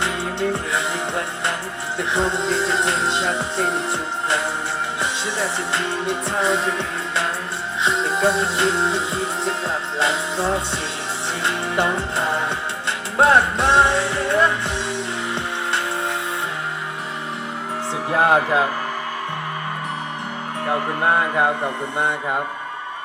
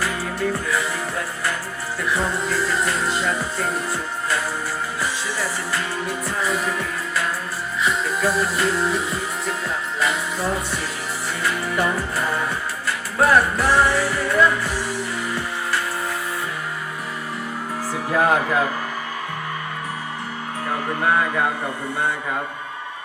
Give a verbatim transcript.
ไม่เหมือนในวันนั้นแต่คงยังจะเธอชัดเจนทุกครั้งฉันอาจจะดีไม่เท่าจะดีนั้นแต่ก็ไม่คิดไม่คิดจะกลับหลังเพราะสิ่งที่ต้องผ่านมากมายเหลือสุดยอดครับขอบคุณมากครับขอบคุณมากครับ